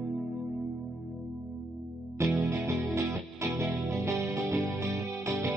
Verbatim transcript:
(no speech)